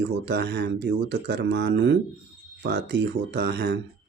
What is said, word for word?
होता है, व्युत्क्रमानुपाती होता है।